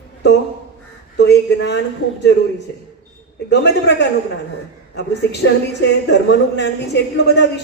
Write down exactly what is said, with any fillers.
તો તો એ જ્ઞાન ખૂબ જરૂરી છે. ગમે તે પ્રકારનું જ્ઞાન હોય, આપણું શિક્ષણ બી છે, ધર્મનું જ્ઞાન બી છે, એટલો બધા